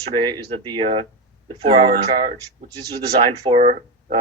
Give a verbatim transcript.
yesterday is that the uh, the four-hour oh, wow. charge, which is designed for